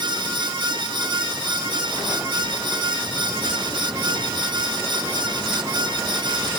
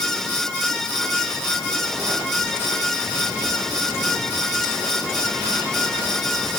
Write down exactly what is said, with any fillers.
(no speech)